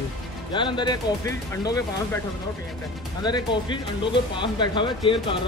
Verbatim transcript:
यार अंदर एक ऑफिस अंडों के पास बैठा हुआ है, अंदर एक ऑफिस अंडों के पास बैठा हुआ है, चेयर कर